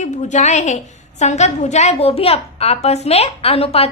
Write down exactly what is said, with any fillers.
भुजाएं है, संगत भुजाएं वो भी आपस में अनुपात